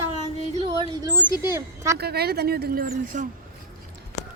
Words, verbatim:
இதில் இதில் ஊற்றிட்டு சாக்கா கையில் தண்ணி ஊற்றுங்களே ஒரு நிமிஷம்.